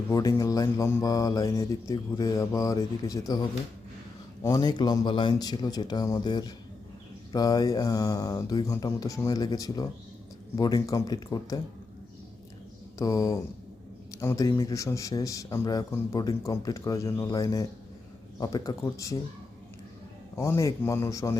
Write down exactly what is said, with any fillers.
Boarding এর line, লম্বা line, এদিক থেকে ঘুরে আবার এদিকে যেতে হবে। অনেক লম্বা লাইন ছিল, যেটা আমাদের প্রায় দুই ঘন্টা মতো সময় লেগেছিল বোর্ডিং কমপ্লিট করতে। তো আমাদের ইমিগ্রেশন শেষ, আমরা এখন বোর্ডিং কমপ্লিট করার জন্য লাইনে অপেক্ষা করছি। অনেক মানুষ, অনেক